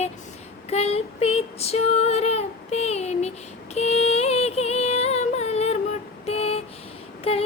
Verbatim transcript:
കൽപ്പിച്ചോരപ്പേനി കേകിയ മലർമുട്ടേ